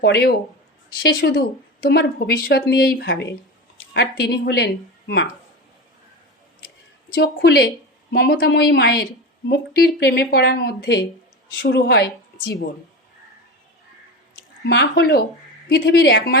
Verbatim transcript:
পরেও সে শুধু তোমার ভবিষ্যৎ নিয়েই ভাবে, আর তিনি হলেন মা। চোখ খুলে মমতাময়ী মায়ের মুখটির প্রেমে পড়ার মধ্যে শুরু হয় জীবন। মা হলো পৃথিবীর একমাত্র